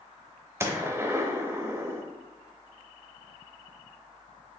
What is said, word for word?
(no speech)